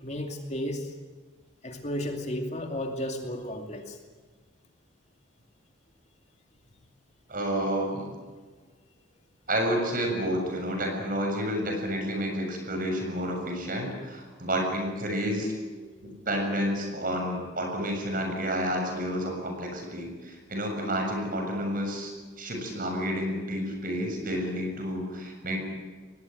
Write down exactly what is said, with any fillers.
Make space exploration safer or just more complex? Um, I would say both. You know, technology will definitely make exploration more efficient, but increased dependence on automation and A I adds layers of complexity. You know, imagine autonomous ships navigating deep space. They'll need to make